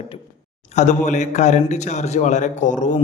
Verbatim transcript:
പറ്റും. അതുപോലെ current charge വളരെ കുറവും